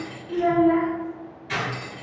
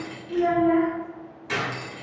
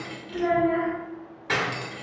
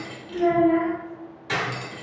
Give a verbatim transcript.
Yeah, yeah.